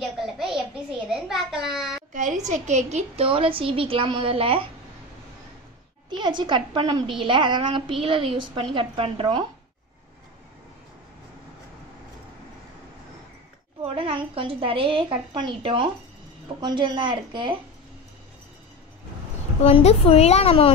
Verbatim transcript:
வீடியோக்குள்ள போய் எப்படி செய்யறதுன்னு பார்க்கலாம். கறி சக்கைக்கு தோலை சீவிக்கலாம். முதல்ல கத்தி வச்சு கட் பண்ண முடியல, அதனால நாங்கள் பீலர் யூஸ் பண்ணி கட் பண்ணுறோம். இப்போட நாங்கள் கொஞ்சம் தரையே கட் பண்ணிட்டோம். இப்போ கொஞ்சம் தான் இருக்குது. வந்து ஃபுல்லாக நம்ம